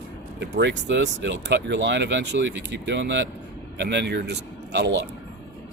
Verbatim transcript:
It breaks this, it'll cut your line eventually if you keep doing that, and then you're just out of luck.